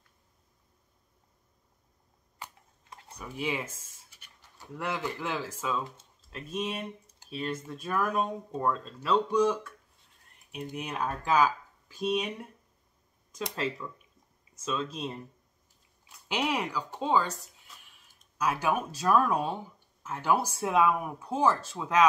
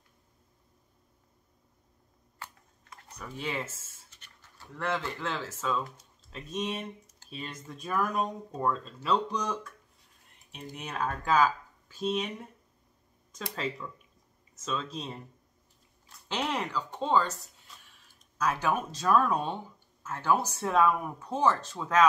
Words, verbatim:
So yes, love it, love it. So again, here's the journal or a notebook. And then I got pen to paper. So again, and of course, I don't journal. I don't sit out on the porch without